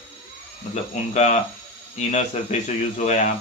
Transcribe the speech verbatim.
मतलब उनका inner surface जो यूज होगा यहाँ